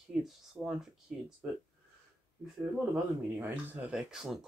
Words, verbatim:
kids, salon for kids, but we've heard a lot of other mini ranges have excellent